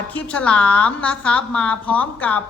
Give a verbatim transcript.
ครีบฉลามนะครับมาพร้อมกับ